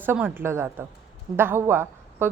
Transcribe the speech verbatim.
असं म्हटलं जातं. दहावा